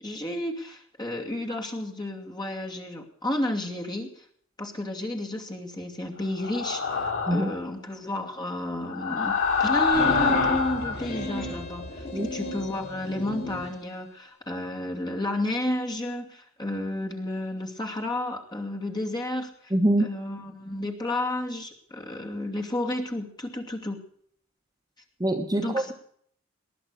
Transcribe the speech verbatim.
J'ai, heu, eu la chance de voyager, genre, en Algérie, parce que l'Algérie déjà c'est c'est c'est un pays riche, Mmh. heu, on peut voir, hem, plein de paysages là-bas. Genre tu peux voir, heu, les montagnes, heu, le la neige, heu, le le Sahara, heu, le désert, Mmh mh. hem, les plages, heu, les forêts, tout, tout, tout, tout, tout. Mais du Donc coup c